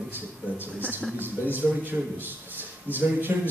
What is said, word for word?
But it's too easy. But he's very curious. He's very curious.